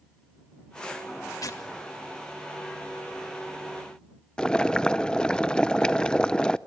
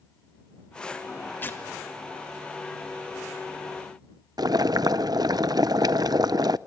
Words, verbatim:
(no speech)